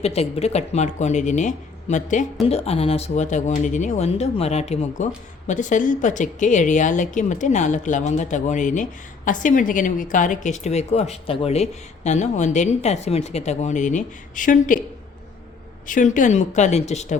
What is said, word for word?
ತೆಗೆದ್ಬಿಟ್ಟು ಕಟ್ ಮಾಡ್ಕೊಂಡಿದ್ದೀನಿ. ಮತ್ತು ಒಂದು ಅನಾನಸ್ ಹೂವು ತೊಗೊಂಡಿದ್ದೀನಿ, ಒಂದು ಮರಾಠಿ ಮೊಗ್ಗು ಮತ್ತು ಸ್ವಲ್ಪ ಚಕ್ಕೆ, ಎರಡು ಏಲಕ್ಕಿ ಮತ್ತು ನಾಲ್ಕು ಲವಂಗ ತೊಗೊಂಡಿದ್ದೀನಿ. ಹಸಿಮೆಣಸಿಗೆ ನಿಮಗೆ ಖಾರಕ್ಕೆ ಎಷ್ಟು ಬೇಕೋ ಅಷ್ಟು ತಗೊಳ್ಳಿ. ನಾನು ಒಂದು ಎಂಟು ಹಸಿಮೆಣಸಿಗೆ ತೊಗೊಂಡಿದ್ದೀನಿ. ಶುಂಠಿ ಶುಂಠಿ ಒಂದು ಮುಕ್ಕಾಲು ಇಂಚಷ್ಟು